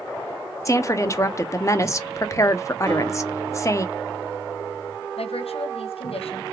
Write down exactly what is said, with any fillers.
Sanford interrupted the menace prepared for utterance, saying, "By virtue of these conditions,